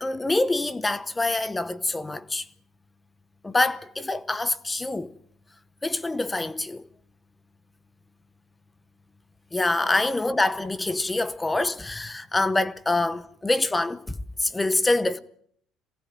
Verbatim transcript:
M- Maybe that's why I love it so much. But if I ask you, which one defines you? Yeah, I know that will be khichdi, of course. Um, but um, which one s- will still define?